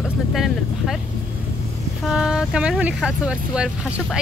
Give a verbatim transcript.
الغصن الثاني من البحر. فكمان هونيك حاتصور صور، حشوف